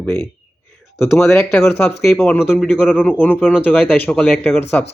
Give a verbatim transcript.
তো তোমাদের একটা করে সাবস্ক্রাইব আমার নতুন ভিডিও করার অনুপ্রেরণা যোগায়, তাই সকলে একটা করে সাবস্ক্রাইব